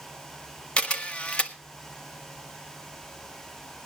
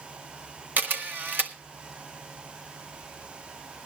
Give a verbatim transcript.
(no speech)